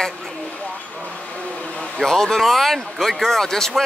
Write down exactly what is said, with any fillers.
You holding on? Good girl, just wait.